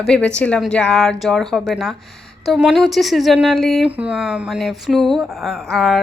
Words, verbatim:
ভেবেছিলাম যে আর জ্বর হবে না, তো মনে হচ্ছে সিজনালি মানে ফ্লু। আর